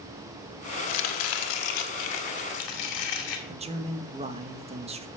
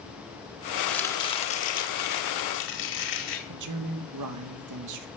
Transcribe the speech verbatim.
German rhyme with the instrument.